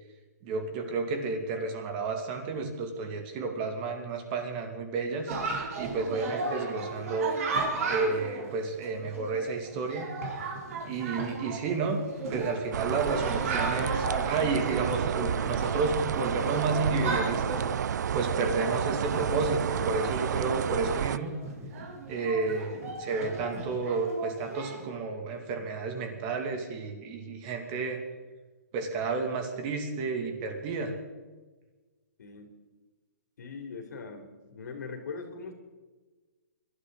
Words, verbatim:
Yo, yo creo que te, te resonará bastante, pues Dostoyevsky lo plasma en unas páginas muy bellas y pues obviamente desglosando eh, pues eh, mejor esa historia. Y, y sí, ¿no? Desde al final las resoluciones, ahí digamos, nosotros volvemos más individualistas, pues perdemos este propósito. Por eso yo creo, por eso mismo, eh, se ve tanto, pues tantos como enfermedades mentales y, y, y gente pues cada vez más triste y perdida. Sí, sí, esa, me, me recuerdas cómo